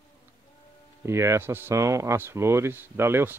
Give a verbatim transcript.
E essas são as flores da leucémia.